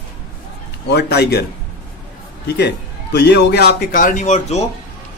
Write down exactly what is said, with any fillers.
और टाइगर। ठीक है, तो ये हो गया आपके कार्निवोर जो